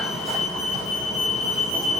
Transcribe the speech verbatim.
(no speech)